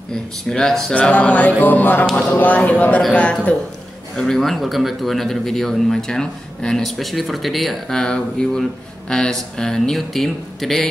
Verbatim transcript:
Bismillah. Assalamualaikum warahmatullahi wabarakatuh. Everyone, welcome back to another video in my channel, and especially for today uh, we will as a new theme today